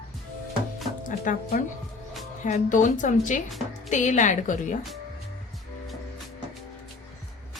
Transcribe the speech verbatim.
आता आपण ह्यात दोन चमचे तेल ॲड करूया.